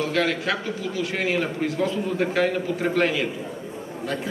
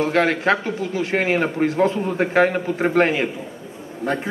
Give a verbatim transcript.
България, както по отношение на производството, така и на потреблението.